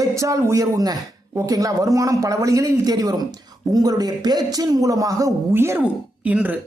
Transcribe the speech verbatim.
பேச்சால் உயர்வுங்க. ஓகேங்களா? வருமானம் பல வழிகளில் தேடி வரும். உங்களுடைய பேச்சின் மூலமாக உயர்வு இன்று